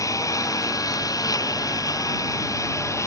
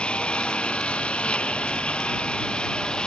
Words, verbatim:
(no speech)